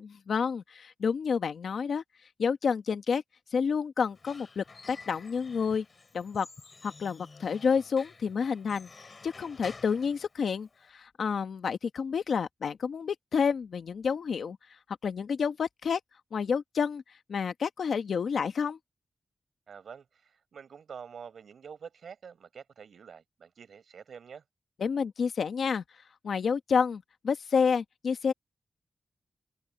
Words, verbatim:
Vâng, đúng như bạn nói đó, dấu chân trên cát sẽ luôn cần có một lực tác động như người, động vật hoặc là vật thể rơi xuống thì mới hình thành, chứ không thể tự nhiên xuất hiện. Ờ, vậy thì không biết là bạn có muốn biết thêm về những dấu hiệu hoặc là những cái dấu vết khác ngoài dấu chân mà cát có thể giữ lại không? À vâng, mình cũng tò mò về những dấu vết khác á, mà cát có thể giữ lại. Bạn chia thể sẻ thêm nhé. Để mình chia sẻ nha, ngoài dấu chân, vết xe như xe